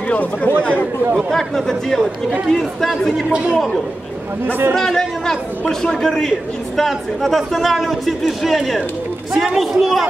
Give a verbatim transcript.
Вот так надо делать. Никакие инстанции не помогут. Насрали они нас с большой горы, инстанции. Надо останавливать все движения. Всем условиям.